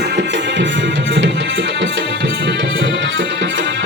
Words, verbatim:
(no speech)